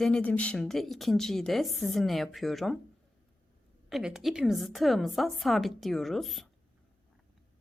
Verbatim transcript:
Denedim şimdi. İkinciyi de sizinle yapıyorum. Evet, ipimizi tığımıza sabitliyoruz.